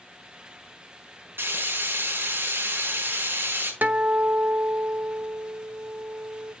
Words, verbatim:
(no speech)